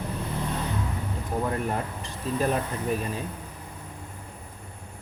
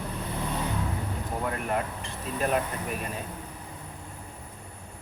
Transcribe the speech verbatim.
কভারের লাট, তিনটা লাট থাকবে এখানে।